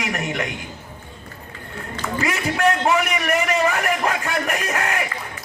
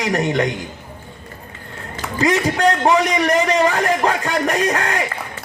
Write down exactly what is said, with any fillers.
नहीं लगी। पीठ पे गोली लेने वाले गोरखा नहीं है।